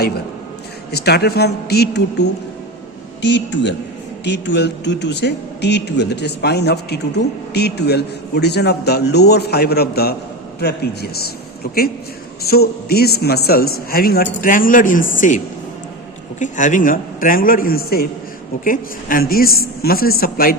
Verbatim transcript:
Fibre started from T two to T twelve. T twelve T two से T twelve, that is spine of T two to T twelve, origin of the lower fiber of the trapezius. Okay, so these muscles having a triangular in shape, okay, having a triangular in shape, okay, and this muscle is supplied